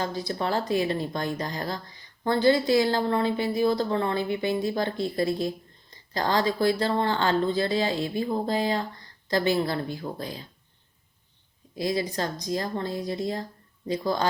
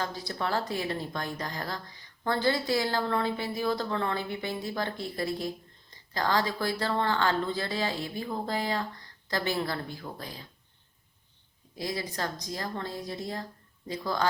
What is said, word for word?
ਸਬਜ਼ੀ 'ਚ ਬਾਹਲਾ ਤੇਲ ਨਹੀਂ ਪਾਈਦਾ ਹੈਗਾ। ਹੁਣ ਜਿਹੜੀ ਤੇਲ ਨਾਲ ਬਣਾਉਣੀ ਪੈਂਦੀ ਉਹ ਤਾਂ ਬਣਾਉਣੀ ਵੀ ਪੈਂਦੀ, ਪਰ ਕੀ ਕਰੀਏ। ਤੇ ਆਹ ਦੇਖੋ ਇੱਧਰ ਹੁਣ ਆਲੂ ਜਿਹੜੇ ਆ ਇਹ ਵੀ ਹੋ ਗਏ ਆ ਤੇ ਬੈਂਗਣ ਵੀ ਹੋ ਗਏ ਆ। ਇਹ ਜਿਹੜੀ ਸਬਜ਼ੀ ਆ ਹੁਣ ਇਹ ਜਿਹੜੀ ਆ ਦੇਖੋ